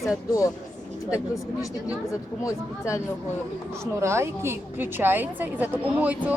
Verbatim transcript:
До дактилоскопічної кліпи за допомогою спеціального шнура, який включається, і за допомогою цього